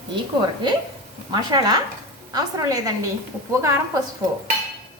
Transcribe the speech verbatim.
ఈ కూరకి మసాలా అవసరం లేదండి, ఉప్పు కారం పసుపు